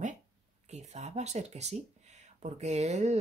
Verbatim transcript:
¿Eh? Quizás va a ser que sí, porque él